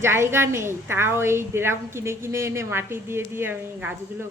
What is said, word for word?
জায়গা নেই, তাও এই ড্রাম কিনে কিনে এনে মাটি দিয়ে দিয়ে আমি গাছগুলো